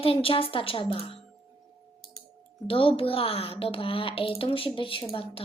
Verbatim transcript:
Ten ciasta trzeba. Dobra, dobra, e, to musi być chyba tak.